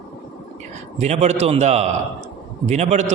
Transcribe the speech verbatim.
వినపడుతుందా? వినపడుతు